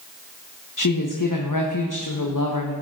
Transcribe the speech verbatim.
She has given refuge to her lover.